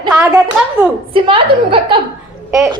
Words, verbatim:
Haa qaqqabdu. Si maatu nu qaqqabu.